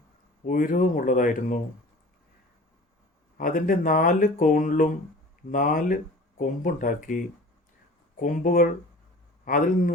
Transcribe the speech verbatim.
ഉയരവുമുള്ളതായിരുന്നു. അതിൻ്റെ നാല് കോണിലും നാല് കൊമ്പുണ്ടാക്കി. കൊമ്പുകൾ അതിൽ നിന്ന്